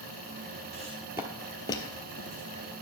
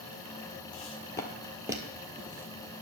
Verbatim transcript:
(no speech)